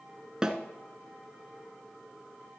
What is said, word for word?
(no speech)